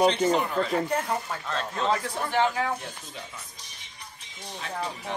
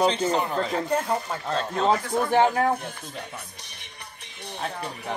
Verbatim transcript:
smoking a freaking. I can't help myself. Alright, you want school's out now? Yeah, school's out. Fine. School's out.